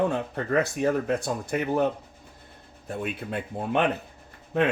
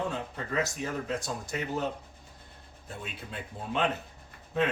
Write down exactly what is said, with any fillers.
progress the other bets on the table up. That way you can make more money.